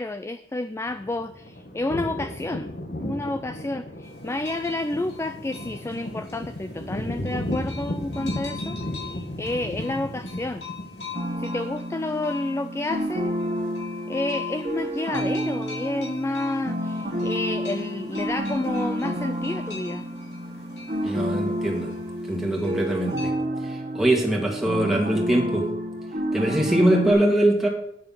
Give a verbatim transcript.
Esto es más vos, es una vocación, una vocación. Más allá de las lucas, que sí son importantes, estoy totalmente de acuerdo en cuanto a eso, eh, es la vocación. Si te gusta lo, lo que haces, eh, es más llevadero y es más, eh, el, le da como más sentido a tu vida. No, entiendo, te entiendo completamente. Oye, se me pasó hablando el tiempo. ¿Te parece que seguimos después hablando del trap?